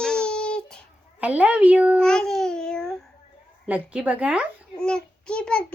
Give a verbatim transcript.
I love you. नक्की बघा. नक्की बघा.